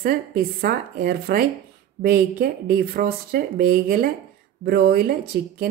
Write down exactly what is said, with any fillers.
pizza, air fry, bake, defrost, bagel, broil, chicken.